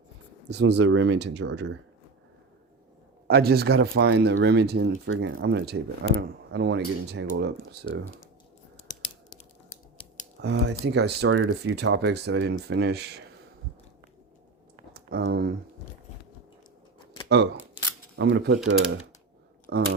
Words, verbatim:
This one's the Remington charger. I just gotta find the Remington friggin'. I'm gonna tape it. I don't. I don't want to get entangled up. So uh, I think I started a few topics that I didn't finish. Um. Oh, I'm gonna put the. Um,